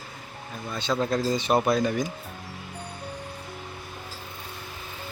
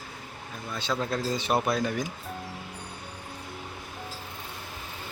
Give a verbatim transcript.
अशा प्रकारे त्याचं शॉप आहे नवीन.